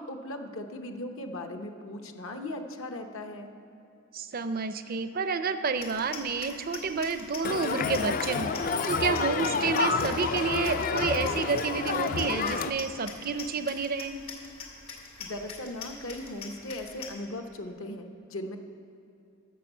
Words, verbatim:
उपलब्ध गतिविधियों के बारे में पूछना ये अच्छा रहता है। समझ गई। पर अगर परिवार में छोटे-बड़े दोनों उम्र के बच्चे हों, तो क्या होम स्टे में सभी के लिए कोई ऐसी गतिविधि होती है जिसमें सबकी रुचि बनी रहे? दरअसल ना कई होमस्टे ऐसे अनुभव चुनते हैं जिनमें